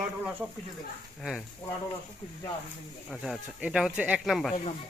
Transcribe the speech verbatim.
সব কিছু দেবেন। হ্যাঁ, ওলা টোলা সব কিছু যা আছে। আচ্ছা আচ্ছা, এটা হচ্ছে এক নাম্বার। এক নাম্বার